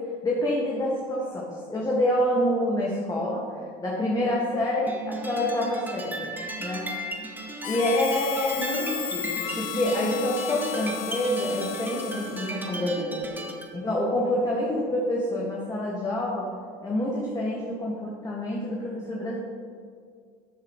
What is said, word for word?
Depende da situação. Eu já dei aula no, na escola, da primeira série até a oitava série, né? E aí é muito difícil, porque a educação francesa é diferente da educação brasileira. Então, o comportamento do professor na sala de aula é muito diferente do comportamento do professor brasileiro.